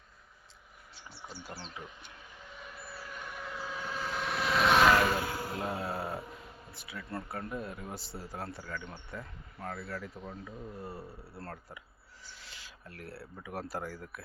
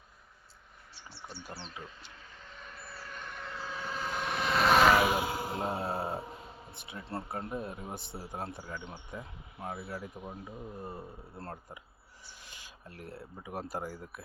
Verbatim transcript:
ಅಂತ ಉಂಟು. ಎಲ್ಲ ಸ್ಟ್ರೈಟ್ ಮಾಡ್ಕೊಂಡು ರಿವರ್ಸ್ ತಗೊಂತಾರೆ ಗಾಡಿ, ಮತ್ತೆ ಮಾಡಿ ಗಾಡಿ ತೊಗೊಂಡು ಇದು ಮಾಡ್ತಾರೆ, ಅಲ್ಲಿ ಬಿಟ್ಕೊತಾರೆ ಇದಕ್ಕೆ